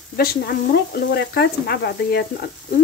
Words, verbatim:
باش نعمروا الوريقات مع بعضياتنا.